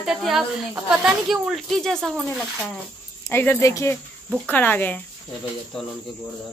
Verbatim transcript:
थे आप, अब पता नहीं क्यों उल्टी जैसा होने लगता है। इधर देखिए बुखार आ गए।